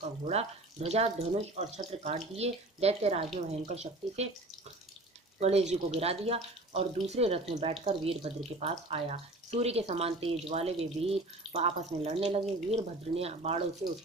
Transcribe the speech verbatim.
का घोड़ा ध्वजा, धनुष और छत्र काट दिए। दैत्यराज ने भयंकर शक्ति से गणेश जी को गिरा दिया और दूसरे रथ में बैठकर वीरभद्र के पास आया। सूर्य के समान तेज वाले वे वीर वह आपस में लड़ने लगे। वीरभद्र ने बाणों से